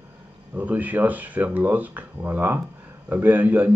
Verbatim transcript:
Russia Sverdlovsk, voilà. Eh bien, il y a une